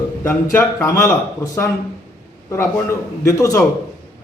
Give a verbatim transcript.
त्यांच्या कामाला प्रोत्साहन तर आपण देतोच आहोत,